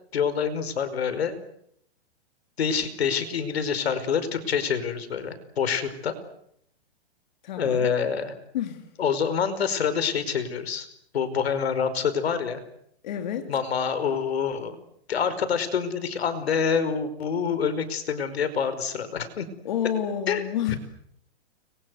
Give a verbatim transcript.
bir olayımız var böyle. Değişik değişik İngilizce şarkıları Türkçe'ye çeviriyoruz böyle boşlukta. Tamam. Ee, o zaman da sırada şeyi çeviriyoruz. Bu Bohemian Rhapsody var ya. Evet. Mama o bir arkadaşlığım dedi ki anne u, u, ölmek istemiyorum diye bağırdı sırada. Oo.